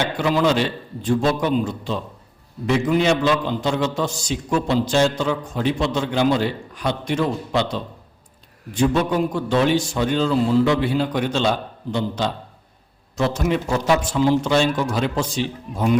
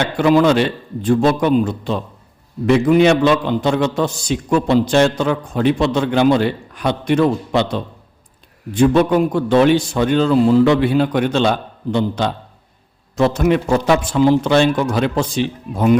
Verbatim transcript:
ଆକ୍ରମଣରେ ଯୁବକ ମୃତ। ବେଗୁନିଆ ବ୍ଲକ ଅନ୍ତର୍ଗତ ସିକୋ ପଞ୍ଚାୟତର ଖଡ଼ିପଦର ଗ୍ରାମରେ ହାତୀର ଉତ୍ପାତ। ଯୁବକଙ୍କୁ ଦଳି ଶରୀରର ମୁଣ୍ଡ ବିହୀନ କରିଦେଲା ଦନ୍ତା। ପ୍ରଥମେ ପ୍ରତାପ ସାମନ୍ତରାୟଙ୍କ ଘରେ ପଶି ଭଙ୍ଗା